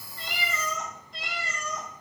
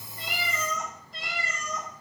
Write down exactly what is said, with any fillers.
(no speech)